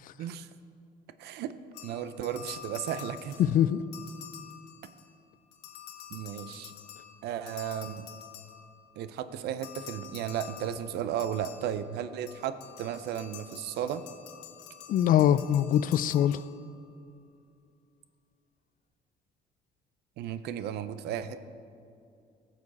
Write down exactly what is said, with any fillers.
انا قلت برضه مش هتبقى سهلة كده. ماشي. آم... يتحط في اي حتة في ال... يعني لا انت لازم سؤال اه ولا. طيب هل يتحط مثلا في الصالة؟ اه، موجود في الصالة. وممكن يبقى موجود في اي حتة.